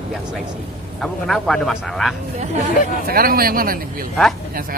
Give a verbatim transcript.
yang seleksi. Kamu kenapa, ada masalah? Sekarang mau yang mana nih, Bil? Hah? Yang sekarang